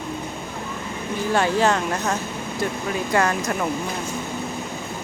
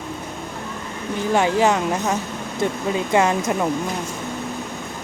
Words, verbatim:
มีหลายอย่างนะคะจุดบริการขนม